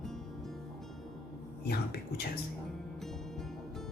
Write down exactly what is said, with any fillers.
यहाँ पे कुछ ऐसे।